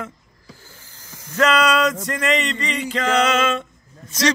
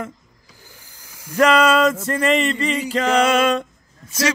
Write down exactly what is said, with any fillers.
Zatnei bika